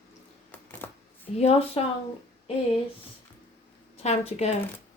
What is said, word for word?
Your song is Time to Go.